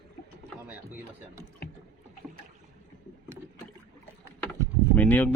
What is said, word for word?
Mamaya, bugimas yan. May niyog